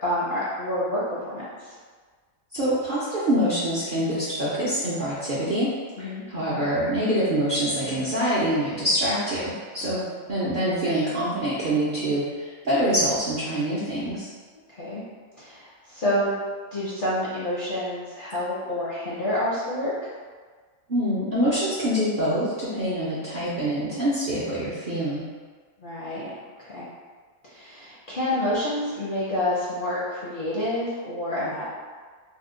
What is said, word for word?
um, our, our work performance. So, positive emotions can boost focus and productivity. Hmm. However, negative emotions like anxiety might distract you. So, and then feeling confident can lead to better results in trying new things. Okay. So, do some emotions help or hinder our schoolwork? Hmm. Emotions can do both depending on the type and intensity of what you're feeling. Right. Okay. Can emotions make us more creative or ima-